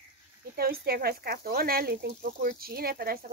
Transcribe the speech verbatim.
Então, o Esther nós catou, né? Ele tem que pôr curtir, né? Pra nós